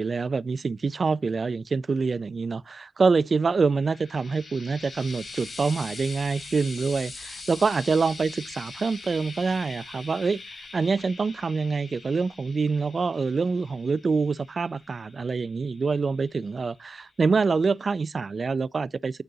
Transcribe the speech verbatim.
อยู่แล้วแบบมีสิ่งที่ชอบอยู่แล้วอย่างเช่นทุเรียนอย่างงี้เนาะก็เลยคิดว่าเออมันน่าจะทำให้คุณน่าจะกำหนดจุดเป้าหมายได้ง่ายขึ้นด้วยแล้วก็อาจจะลองไปศึกษาเพิ่มเติมก็ได้อะครับว่าเฮ้ยอันเนี้ยฉันต้องทำยังไงเกี่ยวกับเรื่องของดินแล้วก็เอ่อเรื่องของฤดูสภาพอากาศอะไรอย่างงี้อีกด้วยรวมไปถึงเอ่อในเมื่อเราเลือกภาคอีสานแล้วเราก็อาจจะไปศึก